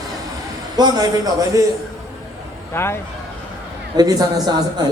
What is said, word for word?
ว่าไงเพลงต่อไปพี่ได้ให้พี่ธนาซาสักหน่อย